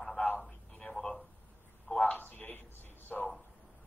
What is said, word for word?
on about being able to go out and see agencies. So